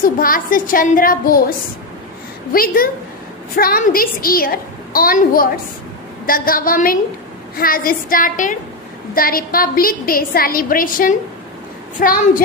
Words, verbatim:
Subhash Chandra Bose. With from this year onwards, the government has started the Republic Day celebration from